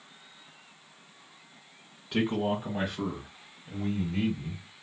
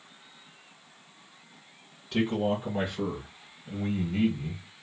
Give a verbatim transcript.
Take a lock on my fur, and when you need me,